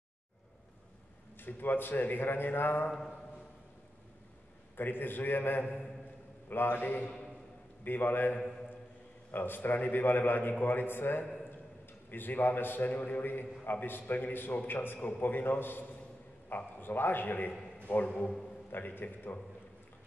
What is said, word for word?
Situace je vyhraněná, kritizujeme vlády bývalé, strany bývalé vládní koalice, vyzýváme seniory, aby splnili svou občanskou povinnost a zvážili volbu tady těchto